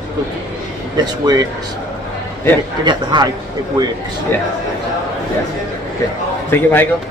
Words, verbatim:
This works. Yeah. To get the height, it works. Yeah. Yeah. Okay. Thank you, Michael.